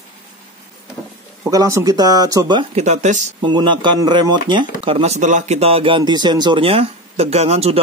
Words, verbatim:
Oke, langsung kita coba, kita tes menggunakan remote-nya. Karena setelah kita ganti sensornya, tegangan sudah